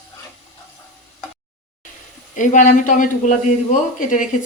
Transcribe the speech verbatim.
এবার আমি টমেটোগুলো দিয়ে দিব, কেটে রেখেছি।